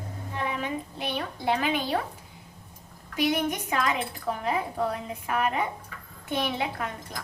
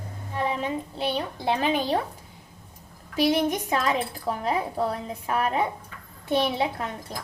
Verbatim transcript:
லெமன்லேயும் லெமனையும் பிழிஞ்சு சாறு எடுத்துக்கோங்க. இப்போ இந்த சாறை தேனில் கலந்துக்கலாம்.